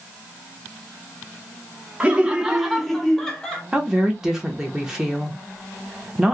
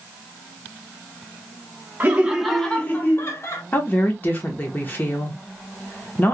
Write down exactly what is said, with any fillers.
How very differently we feel.